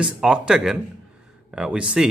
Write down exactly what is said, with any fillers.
This octagon, uh, we see